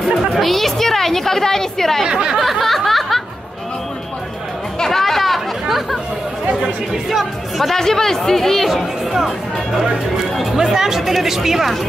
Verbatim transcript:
И не стирай, никогда не стирай. Да, да. Это еще не все. Подожди, подожди, сиди. Мы знаем, что ты любишь пиво.